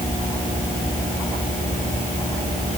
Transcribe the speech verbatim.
(no speech)